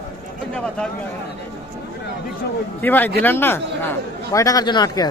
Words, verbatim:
কি ভাই দিলেন না? কয় টাকার জন্য আটকে